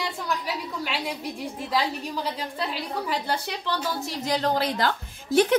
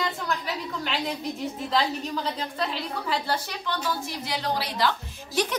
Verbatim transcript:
مرحبا بكم معنا في فيديو جديد. اليوم غادي نقترح عليكم هاد لا شيب بوندونتيف ديال لوريدا اللي